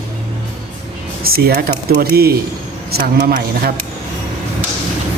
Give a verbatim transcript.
เสียกับตัวที่สั่งมาใหม่นะครับ